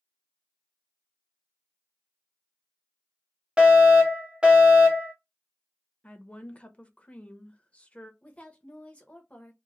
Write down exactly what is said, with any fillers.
Add one cup of cream, stir without noise or bark.